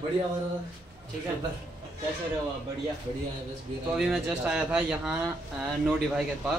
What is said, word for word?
बढ़िया हो रहा ठीक है। कैसे रहे हो आप? बढ़िया बढ़िया है बस। तो अभी मैं जस्ट आया था यहाँ नो डिवाई के पास।